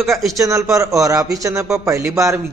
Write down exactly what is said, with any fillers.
का इस चैनल पर और आप इस चैनल पर पहली बार